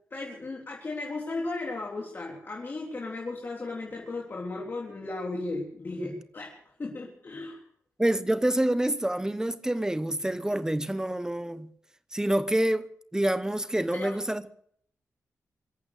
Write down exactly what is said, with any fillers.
Pues mm, a quien le gusta el gore le va a gustar. A mí, que no me gusta solamente cosas por morbo, la odié. Dije, Pues yo te soy honesto, a mí no es que me guste el gore, de hecho no, no, sino que digamos que no me gusta.